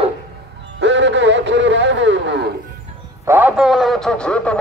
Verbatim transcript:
దీనికి వ్యాఖ్యలు రాయబోయింది. ఆటోలో వచ్చి జీతం